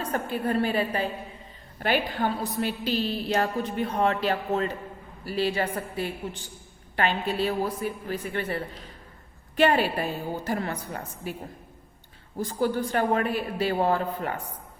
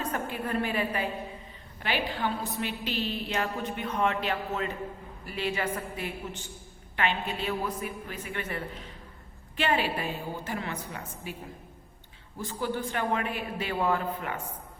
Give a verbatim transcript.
सबके घर में रहता है, राइट। हम उसमें टी या कुछ भी हॉट या कोल्ड ले जा सकते हैं कुछ टाइम के लिए, वो सिर्फ वैसे के वैसे क्या रहता है वो थर्मस फ्लास्क। देखो उसको दूसरा वर्ड है देवर फ्लास्क,